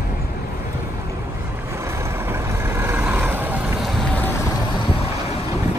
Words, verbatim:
(no speech)